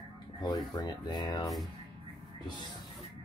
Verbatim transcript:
Probably bring it down just